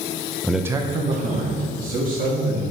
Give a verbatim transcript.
An attack from behind, so sudden